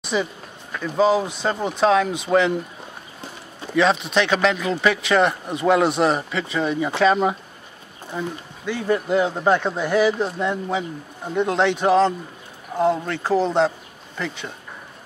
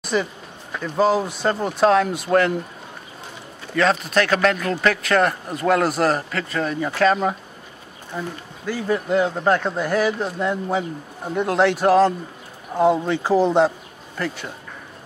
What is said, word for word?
It involves several times when you have to take a mental picture as well as a picture in your camera and leave it there at the back of the head, and then when a little later on I'll recall that picture.